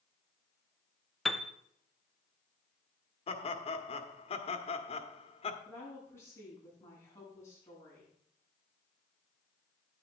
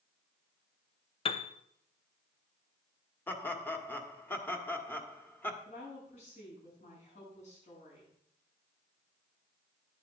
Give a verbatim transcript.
But I will proceed with my hopeless story.